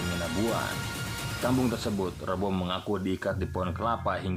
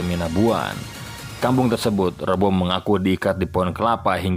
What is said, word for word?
Minabuan. Kampung tersebut Rebo mengaku diikat di pohon kelapa hingga